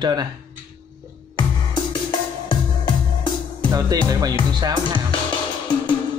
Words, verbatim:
Trên này. Đầu tiên thì các bạn dùng tiếng sáo ha.